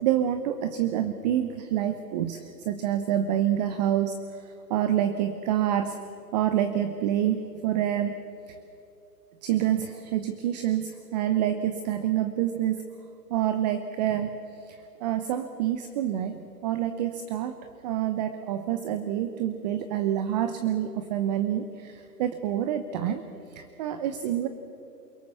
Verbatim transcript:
They want to achieve a big life goals such as uh, buying a house or like a cars or like a play for a children's educations and like uh, starting a business or like uh, uh, some peaceful life or like a start uh, that offers a way to build a large money of a money that over a time uh, it's investment